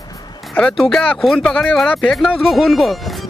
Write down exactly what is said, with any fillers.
अबे तू क्या खून पकड़ के खड़ा, फेंकना उसको खून को।